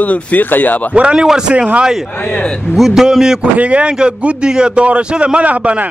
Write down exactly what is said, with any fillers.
fiiqayaaba warani warsin haay gudoomiye ku xigeenka gudiga doorashada madax banaan